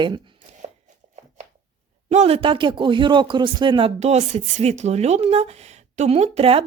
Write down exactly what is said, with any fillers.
Ну, але так як огірок рослина досить світлолюбна, тому треба